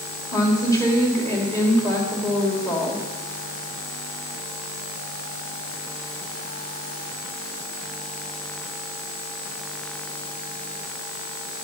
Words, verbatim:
concentrated and implacable resolve.